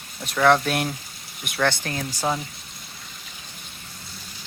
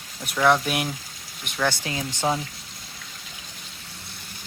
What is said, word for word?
That's where I've been, just resting in the sun.